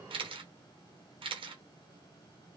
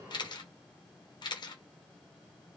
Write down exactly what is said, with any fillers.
(no speech)